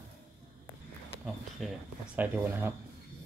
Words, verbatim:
โอเคใส่ดูนะครับ